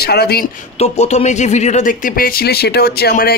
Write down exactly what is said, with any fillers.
সারাদিন। তো প্রথমে যে ভিডিওটা দেখতে পেয়েছিলে সেটা হচ্ছে আমার